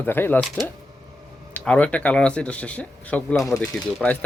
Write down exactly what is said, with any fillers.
দেখাই লাস্টে আরও একটা কালার আছে, এটা শেষে সবগুলো আমরা দেখিয়ে দেবো। প্রাইস